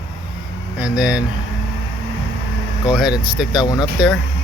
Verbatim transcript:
and then go ahead and stick that one up there.